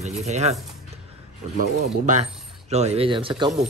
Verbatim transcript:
là như thế ha. Một mẫu bốn ba. Rồi bây giờ em sẽ cấu một